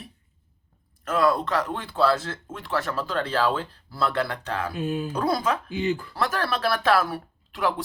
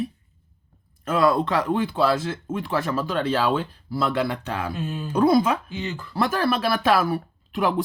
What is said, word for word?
witwaje witwaje amadolari yawe magana atanu urumva amadolari magana atanu turagu